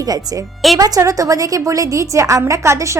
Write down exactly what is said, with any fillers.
ঠিক আছে, এবার চলো তোমাদেরকে বলে দিই যে আমরা কাদের